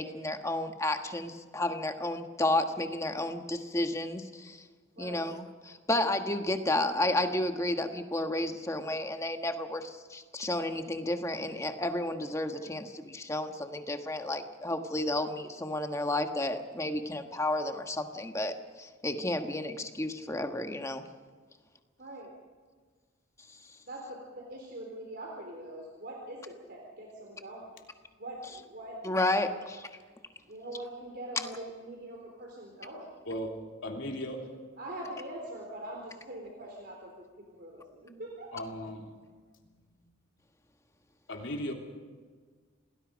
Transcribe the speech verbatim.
making their own actions, having their own thoughts, making their own decisions, you know. But I do get that. I, I do agree that people are raised a certain way and they never were shown anything different, and everyone deserves a chance to be shown something different. Like, hopefully they'll meet someone in their life that maybe can empower them or something, but it can't be an excuse forever, you know. Right. That's a, the issue with mediocrity, though. What is it that gets them going? What, what, right. You know, what can get a mediocre person going? Well, a mediocre... I have the answer, but I'm just putting the question out there for people who are listening. um, a mediocre,